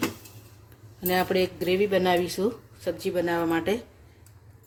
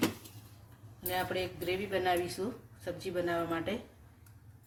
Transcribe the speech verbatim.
અને આપણે એક ગ્રેવી બનાવીશું સબ્જી બનાવવા માટે.